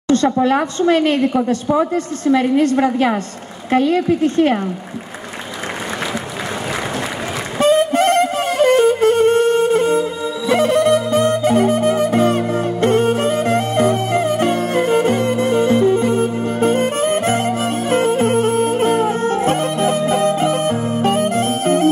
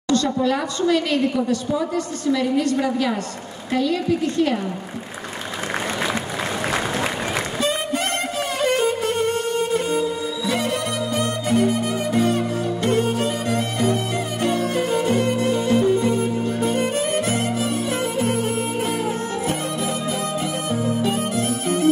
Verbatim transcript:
Τους απολαύσουμε είναι οι δικοδεσπότες της σημερινής βραδιάς. Καλή επιτυχία!